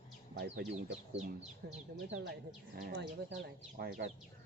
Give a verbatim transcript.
ใบพยุงจะคุมยังไม่เท่าไหร่อ้อยยังไม่เท่าไหร่อ้อยก็